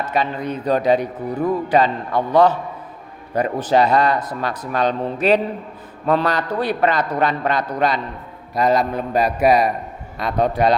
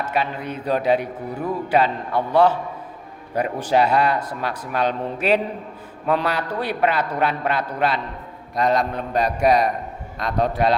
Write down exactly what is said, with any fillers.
mendapatkan ridho dari guru dan Allah, berusaha semaksimal mungkin mematuhi peraturan-peraturan dalam lembaga atau dalam